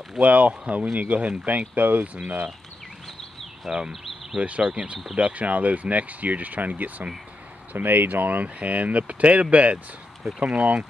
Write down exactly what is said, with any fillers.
well. Uh, we need to go ahead and bank those and uh, um, really start getting some production out of those next year. Just trying to get some some age on them. And the potato beds, they're coming along